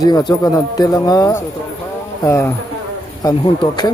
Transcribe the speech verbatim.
riêng ở chỗ cái thằng tên là ngã à ăn hun tộc